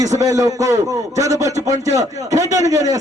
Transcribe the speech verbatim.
ਇਸ ਵੇ ਲੋਕੋ ਜਦ ਬਚਪਨ ਚ ਖੇਡਣਗੇ